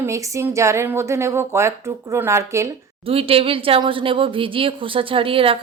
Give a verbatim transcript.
mixing জারের মধ্যে নেব কয়েক টুকরো নারকেল, দুই টেবিল চামচ নেব ভিজিয়ে খোসা ছাড়িয়ে রাখা